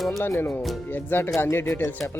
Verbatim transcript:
వల్ల నేను ఎగ్జాక్ట్గా అన్ని డీటెయిల్స్ చెప్పలేను.